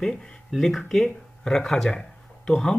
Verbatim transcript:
पे लिख के रखा जाए। तो हम